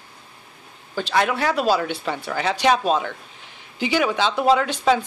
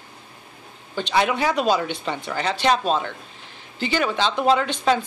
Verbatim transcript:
which I don't have the water dispenser. I have tap water. If you get it without the water dispenser,